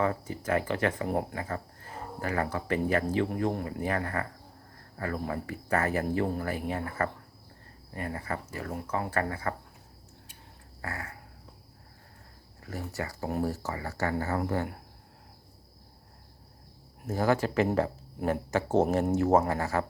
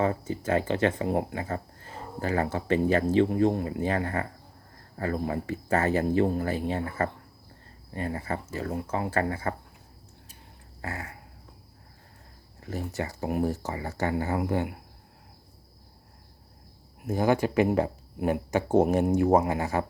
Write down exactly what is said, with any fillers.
ก็จิตใจก็จะสงบนะครับด้านหลังก็เป็นยันยุ่งยุ่งแบบนี้นะฮะอารมณ์เหมือนปิดตายันยุ่งอะไรเงี้ยนะครับเนี่ยนะครับเดี๋ยวลงกล้องกันนะครับอ่าเริ่มจากตรงมือก่อนละกันนะครับเพื่อนเนื้อก็จะเป็นแบบเหมือนตะกั่วเงินยวงนะครับ